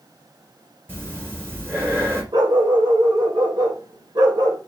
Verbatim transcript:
(no speech)